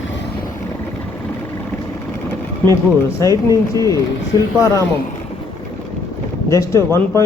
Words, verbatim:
మీకు సైట్ నుంచి Shilparamam just one point